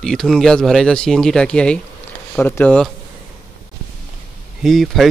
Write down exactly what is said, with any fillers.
इथून गॅस भरायचा C N G टाकी आहे. परत ही फाईव्ह